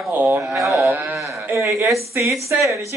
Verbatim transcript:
ผมนะครับผม เอ เอส ซีเซ่